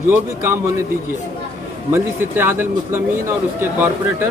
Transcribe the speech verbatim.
जो भी काम होने दीजिए। मजलिस इत्तेहादुल मुस्लिमीन और उसके कॉरपोरेटर